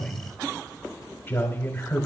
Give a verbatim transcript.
Johnny and her